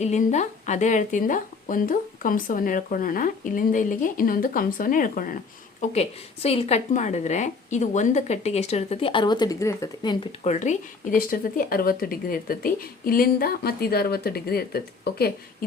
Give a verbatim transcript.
ಇಲ್ಲಿಂದ ಅದೇ ಅಳತೆಯಿಂದ ಒಂದು ಕಂಸವನ್ನು ಎಳ್ಕೊಳ್ಳೋಣ, ಇಲ್ಲಿಂದ ಇಲ್ಲಿಗೆ ಇನ್ನೊಂದು ಕಂಸವನ್ನು ಎಳ್ಕೊಳ್ಳೋಣ. ಓಕೆ, ಸೊ ಇಲ್ಲಿ ಕಟ್ ಮಾಡಿದ್ರೆ ಇದು ಒಂದು ಕಟ್ಟಿಗೆ ಎಷ್ಟು ಇರ್ತೈತಿ, ಅರವತ್ತು ಡಿಗ್ರಿ ಇರ್ತೈತಿ. ನೆನ್ಪಿಟ್ಕೊಳ್ರಿ, ಇದೆಷ್ಟು ಇರ್ತೈತಿ, ಅರವತ್ತು ಡಿಗ್ರಿ ಇರ್ತೈತಿ. ಇಲ್ಲಿಂದ ಮತ್ತು ಇದು ಅರವತ್ತು ಡಿಗ್ರಿ ಇರ್ತೈತಿ. ಓಕೆ,